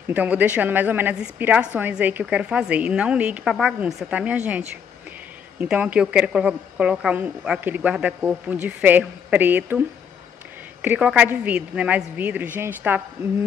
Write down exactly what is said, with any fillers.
Então, vou deixando mais ou menos as inspirações aí que eu quero fazer. E não ligue pra bagunça, tá, minha gente? Então, aqui eu quero colo colocar um, aquele guarda-corpo de ferro preto. Queria colocar de vidro, né? Mas vidro, gente, tá